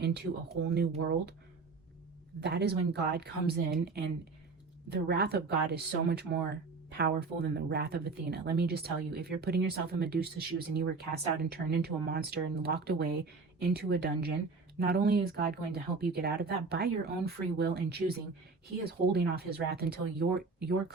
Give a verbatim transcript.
into a whole new world, that is when God comes in, and the wrath of God is so much more powerful than the wrath of Athena. Let me just tell you, if you're putting yourself in Medusa's shoes and you were cast out and turned into a monster and locked away into a dungeon, not only is God going to help you get out of that by your own free will and choosing, he is holding off his wrath until your your